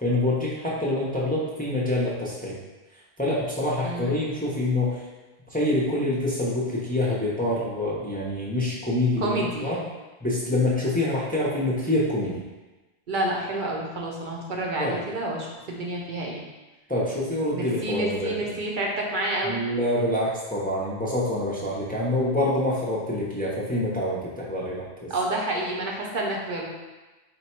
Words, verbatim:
فبنورجيك حتى لو انت غلطت في مجال للتصحيح. فلا بصراحة كريم شوفي انه تخيلي كل القصة اللي قلت لك اياها بإطار يعني مش كوميدي كوميدي. بالمرة، بس لما تشوفيها راح تعرف انه كثير كوميدي. لا لا، حلو قوي، خلاص انا هتفرج عليه طيب. كده واشوف الدنيا فيها ايه. طيب شوفي وردي لي ميرسي خبر ميرسي اذا. ميرسي، تعبتك معايا قوي. لا بالعكس طبعا انبسطت وانا بشرح لك عنه، وبرضه ما فرضت لك اياه، ففي متعة وانت بتحضري اه بودكاست. ده حقيقي، ما انا حاسه انك